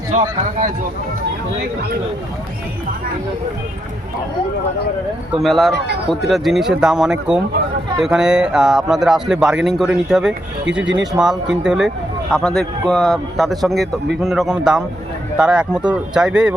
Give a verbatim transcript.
তো মেলার প্রতিটা জিনিসের দাম অনেক কম, তো এখানে আপনাদের আসলে বার্গেনিং করে নিতে হবে। কিছু জিনিস মাল কিনতে হলে আপনাদের তাদের সঙ্গে বিভিন্ন রকমের দাম তারা একমতো চাইবে।